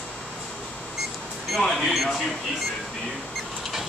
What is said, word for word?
You don't want to do it in two pieces, do you?